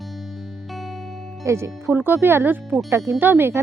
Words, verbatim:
এই যে ফুলকপি আলুর পুরটা কিন্তু আমি এখানে